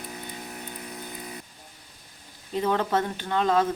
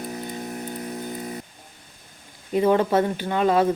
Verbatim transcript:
இதோட பதினெட்டு நாள் ஆகுது.